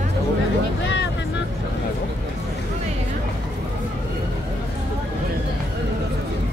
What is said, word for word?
你不要要拍吗？